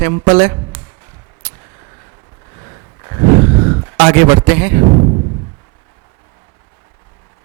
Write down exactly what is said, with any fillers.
Temple है। आगे बढ़ते हैं।